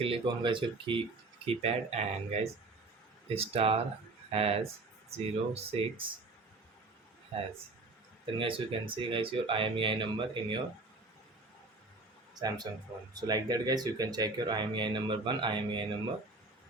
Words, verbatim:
click on guys your key keypad, and guys star has zero six has, then guys you can see guys your I M E I number in your Samsung phone. So like that guys you can check your I M E I number one, I M E I number